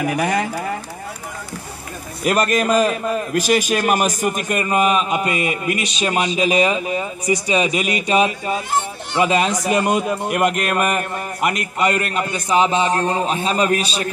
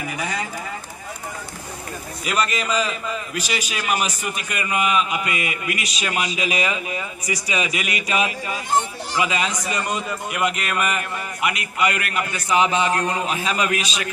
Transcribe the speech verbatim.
නැහැ. ඒ වගේම විශේෂයෙන්ම මම ස්තුති කරනවා අපේ විනිශ්චය මණ්ඩලය සිස්ටර් ඩෙලිටාත් බ්‍රදර් ඇන්ස්ලමුත් ඒ වගේම අනික් අයුරෙන් අපිට සහභාගී වුණු හැම විනිශ්චය